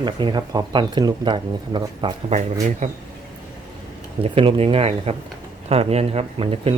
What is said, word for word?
แบบนี้นะครับพอปั้นขึ้นรูปได้แบบนี้ครับแล้วก็ปาดเข้าไปแบบนี้นะครับมันจะขึ้นรูปง่ายๆนะครับถ้าแบบนี้นะครับมันจะขึ้น